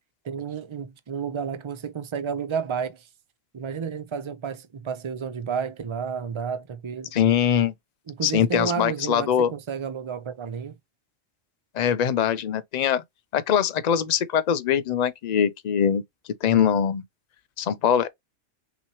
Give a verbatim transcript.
Tem um, um, um lugar lá que você consegue alugar bike. Imagina a gente fazer um, passe- um passeiozão de bike lá, andar tranquilo. Sim, Inclusive sim, tem tem um as bikes lagozinho lá lá que você do. consegue alugar o pedalinho. É verdade, né? Tem a- aquelas, aquelas bicicletas verdes, né? Que, que, que tem no São Paulo.